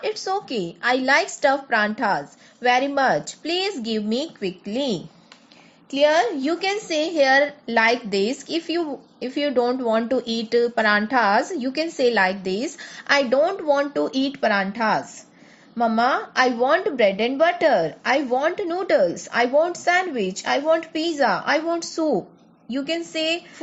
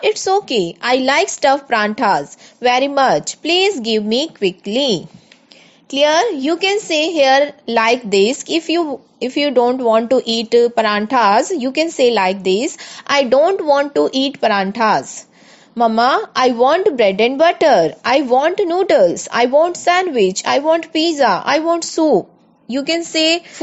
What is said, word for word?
It's okay. I like stuffed pranthas very much. Please give me quickly. Clear? You can say here like this. If you if you don't want to eat paranthas, you can say like this. I don't want to eat paranthas. Mama, I want bread and butter. I want noodles. I want sandwich. I want pizza. I want soup. You can say